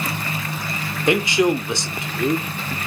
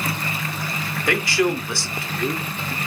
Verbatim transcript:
Think she'll listen to me?